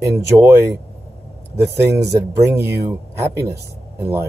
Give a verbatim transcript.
enjoy the things that bring you happiness in life.